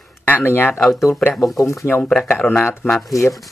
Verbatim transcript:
อันญาตเอาตูลแปรบงกุมขยมแปรกะรณาธรรมเพียบ